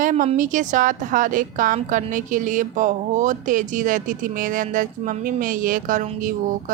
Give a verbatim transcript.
मैं मम्मी के साथ हर एक काम करने के लिए बहुत तेज़ी रहती थी मेरे अंदर कि मम्मी मैं ये करूँगी वो कर